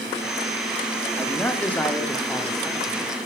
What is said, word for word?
I do not desire to cause